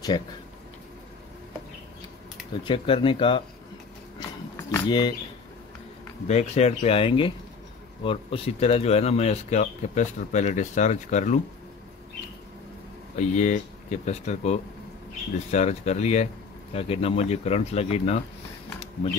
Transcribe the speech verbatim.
Check. तो check करने का ये बैक साइड पे आएंगे और उसी तरह जो है ना मैं इसका कैपेसिटर पहले डिस्चार्ज कर लूँ। ये कैपेसिटर को डिस्चार्ज कर लिया है ताकि ना मुझे करंट लगे ना मुझे